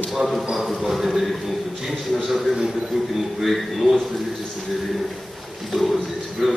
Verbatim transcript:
patru patru va deveni punctul cinci și în așa fel încât ultimul proiect nouăsprezece să devină douăzeci. Vreau